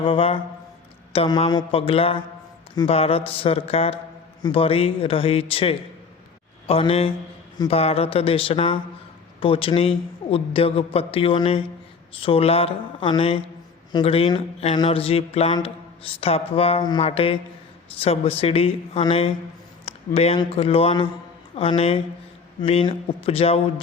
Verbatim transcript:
બનાવવા તમામ પગલાં ભારત સરકાર ભરી રહી છે અને ભારત દેશના ટોચની ઉદ્યોગપતિઓને સોલાર અને ગ્રીન એનર્જી પ્લાન્ટ સ્થાપવા માટે સબસિડી અને બેંક લોન અને બિન ઉપજાઉ